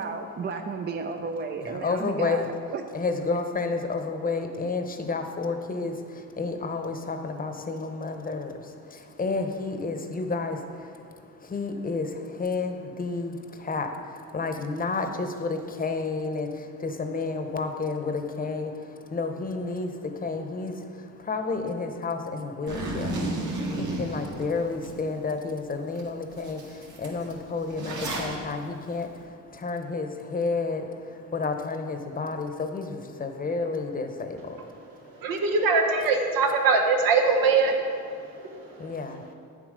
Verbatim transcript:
Black women being overweight. And overweight. And his girlfriend is overweight, and she got four kids, and he always talking about single mothers. And he is, you guys, he is handicapped. Like, not just with a cane and just a man walking with a cane. No, he needs the cane. He's probably in his house in a wheelchair. He can like barely stand up. He has to lean on the cane and on the podium at the same time. He can't turn his head without turning his body. So he's severely disabled. Maybe you gotta think that you're talking about a disabled man. Yeah.